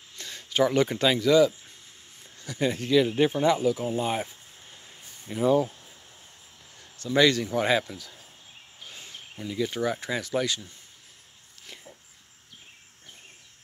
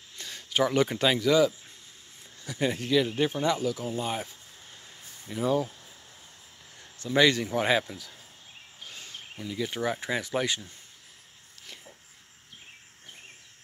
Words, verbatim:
start looking things up, you get a different outlook on life. You know, it's amazing what happens when you get the right translation.